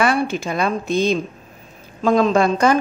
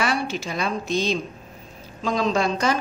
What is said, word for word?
di dalam tim, mengembangkan